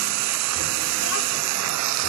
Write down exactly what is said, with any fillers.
(no speech)